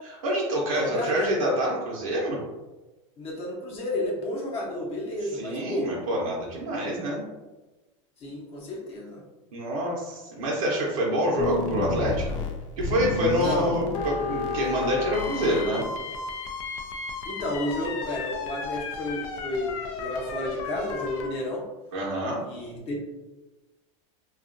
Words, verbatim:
Onde então, cara? O Jorge ainda tá no Cruzeiro? Ainda tá no Cruzeiro, ele é bom jogador, beleza, mas Sim, mas pô, pô, nada demais, né? sim, com certeza. Nossa, mas você achou que foi bom o jogo pro Atlético? Que foi, foi Não. no. Quem mandante era o Cruzeiro, né? Então, o jogo, é, o Atlético foi, foi jogar fora de casa, no jogo do Mineirão, Aham. e teve